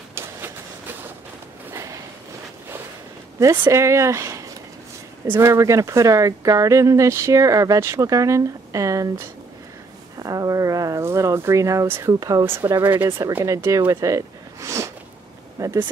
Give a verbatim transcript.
This area is where we're going to put our garden this year, our vegetable garden, and our uh, little greenhouse, hoop house, whatever it is that we're going to do with it. But this